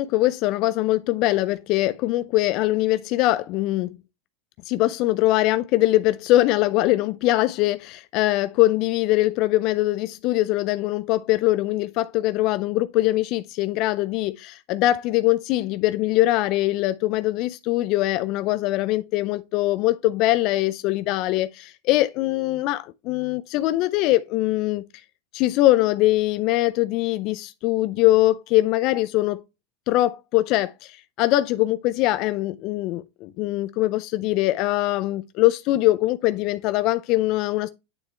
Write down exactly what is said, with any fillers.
Comunque questa è una cosa molto bella perché comunque all'università, mhmm, si possono trovare anche delle persone alla quale non piace, ehm, condividere il proprio metodo di studio, se lo tengono un po' per loro, quindi il fatto che hai trovato un gruppo di amicizie in grado di, ehm, darti dei consigli per migliorare il tuo metodo di studio è una cosa veramente molto molto bella e solidale. E, mhmm, ma, mhmm, secondo te, mhmm, ci sono dei metodi di studio che magari sono troppo cioè ad oggi comunque sia è mhmm, mhmm, mhmm, come posso dire, uhm, lo studio comunque è diventata anche un una